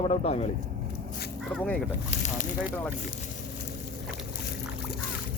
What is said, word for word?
ഇവിടെ വിട്ടാൽ മേളിൽ ഇവിടെ പൊങ്ങി നിൽക്കട്ടെ. ആ നീ കൈട്ട് നടക്കി